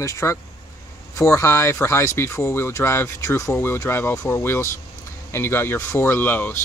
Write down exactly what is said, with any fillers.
this truck. Four high for high speed four wheel drive, true four wheel drive, all four wheels, and you got your four low.